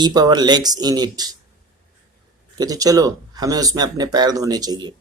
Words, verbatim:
Keep our legs in it, कहते चलो हमें उसमें अपने पैर धोने चाहिए।